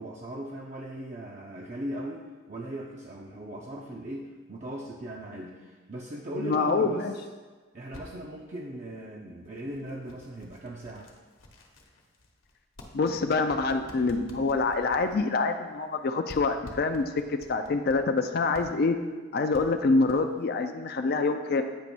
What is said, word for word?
واسعاره فاهم ولا هي غاليه قوي ولا هي رخيصه قوي، هو اسعار في الايه متوسط يعني عادي. بس انت قول لي معقول بس ماشي. احنا مثلا ممكن آه، العيد النهارده مثلا هيبقى كام ساعه؟ بص بقى يا معلم، هو الع- العادي العادي ان هو ما بياخدش وقت، فاهم، سكه ساعتين ثلاثه. بس انا عايز ايه، عايز اقول لك المره دي عايزين نخليها يوم كامل.